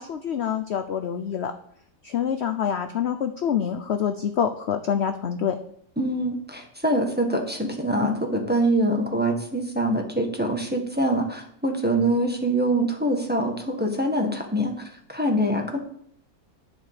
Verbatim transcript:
数据呢就要多留意了。权威账号呀，常常会注明合作机构和专家团队。嗯，像有些短视频啊，就会搬运国外气象的这种事件了，或者呢是用特效做个灾难的场面，看着呀更